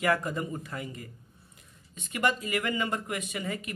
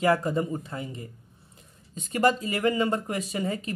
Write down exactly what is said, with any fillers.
क्या कदम उठाएंगे। इसके बाद इलेवन नंबर क्वेश्चन है कि